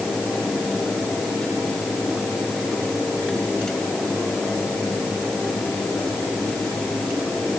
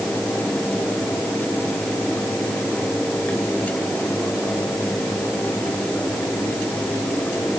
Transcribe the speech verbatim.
(no speech)